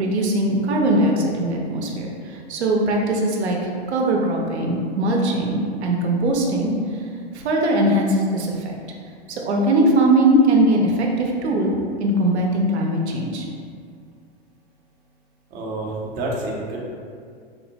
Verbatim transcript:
reducing carbon dioxide in the atmosphere. So, practices like cover cropping, mulching, and composting further enhances this effect. So, organic farming can be an effective tool in combating climate change. Uh, that's inc-